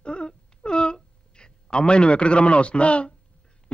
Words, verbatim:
అమ్మాయి నువ్వు ఎక్కడికి రమ్మన్నా వస్తుందా?